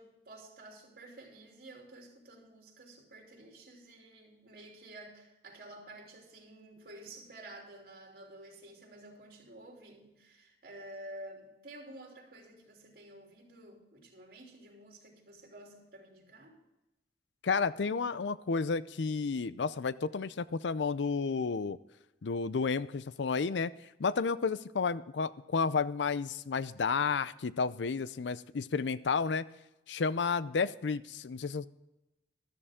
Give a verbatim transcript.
posso estar super feliz e eu tô escutando músicas super tristes e meio que a- aquela parte assim foi superada na, na adolescência, mas eu continuo ouvindo. É, tem alguma outra coisa que você tenha ouvido ultimamente de música que você gosta pra me indicar? Cara, tem uma, uma coisa que, nossa, vai totalmente na contramão do, do, do emo que a gente tá falando aí, né? Mas também é uma coisa assim com a vibe, com a, com a vibe mais, mais dark, talvez, assim, mais experimental, né? Chama Death Grips. Não sei se